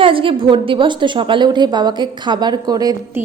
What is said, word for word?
আজকে ভোট দিবস, তো সকালে উঠে বাবাকে খাবার করে দিই।